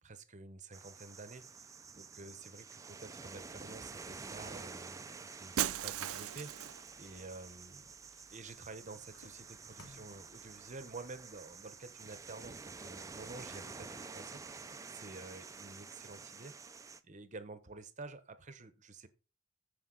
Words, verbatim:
presque une cinquantaine d'années. Donc heu, c'est vrai que peut-être mettre un nom, c'était pas, heu, c'était pas développé et hem et j'ai travaillé dans cette société de production, heu, audiovisuelle moi-même dans dans le cadre d'une alternance. Donc heu, mon nom, j'y ai peut-être pensé. C'est, heu, une excellente idée et également pour les stages. Après je je sais